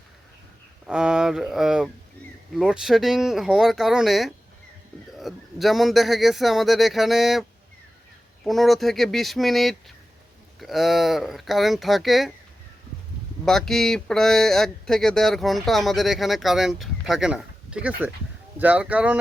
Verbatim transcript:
আর load shedding হওয়ার কারণে যেমন দেখা গেছে আমাদের এখানে পনেরো থেকে বিশ মিনিট কারেন্ট থাকে, বাকি প্রায় এক থেকে দেড় ঘন্টা আমাদের এখানে কারেন্ট থাকে না, ঠিক আছে? যার কারণে